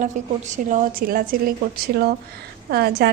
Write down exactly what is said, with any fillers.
লাফি করছিল, চিল্লাচিল্লি করছিল।